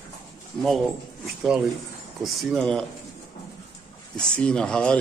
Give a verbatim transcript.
malo u štali kod Sinana i sina Hari.